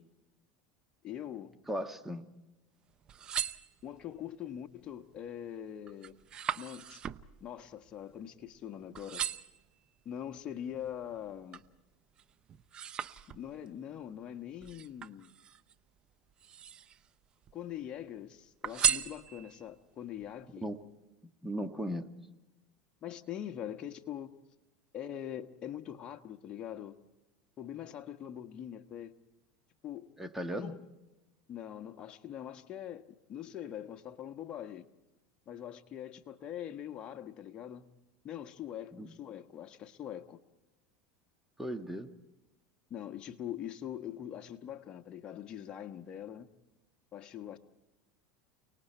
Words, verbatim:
Eu, clássica. Uma que eu curto muito é. Não, nossa senhora, até me esqueci o nome agora. Não seria. Não é, não, não é nem. Coney Jägers. Eu acho muito bacana essa Coney Yagi. Não, não conheço. Mas tem, velho, que é tipo. É, é muito rápido, tá ligado? Pô, bem mais rápido que Lamborghini até. Tipo, É eu italiano? não. Não, não, acho que não. Acho que é. Não sei, velho, posso estar falando bobagem. Mas eu acho que é tipo até meio árabe, tá ligado? Não, sueco, sueco. Acho que é sueco. Doideira. Não, e tipo, isso eu cu- acho muito bacana, tá ligado? O design dela. Eu acho.